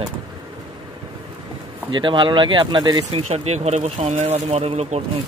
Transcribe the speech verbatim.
যেটা ভালো লাগে আপনাদের স্ক্রিনশট দিয়ে ঘরে বসে অনলাইনের মাধ্যমে অর্ডারগুলো